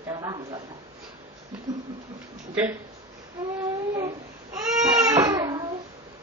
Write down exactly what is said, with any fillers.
加棒子了。OK。